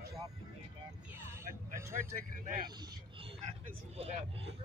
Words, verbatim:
Chopped and came back. I, I tried taking a nap. That's what happened.